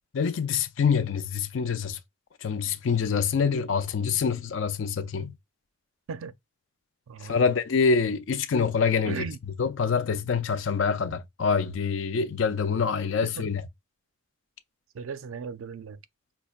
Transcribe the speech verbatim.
Dedi ki disiplin yediniz. Disiplin cezası. Hocam disiplin cezası nedir? Altıncı sınıfız anasını satayım. Aa. Sonra dedi üç gün okula gelmeyeceksiniz. O pazartesiden çarşambaya kadar. Haydi gel de bunu aileye söyle. Söylersen seni öldürürler.